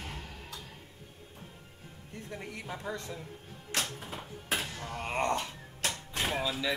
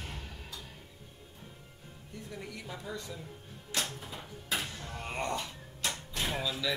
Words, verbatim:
He's gonna eat my person. Ah, come on, Ned.